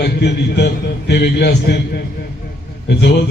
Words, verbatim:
इतर ते वेगळे असतील जवळ